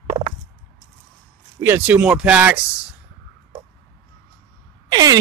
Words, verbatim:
We got two more packs. And